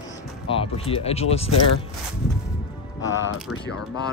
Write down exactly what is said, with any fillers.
uh, Brahia Edulis there, uh, Brahia armata.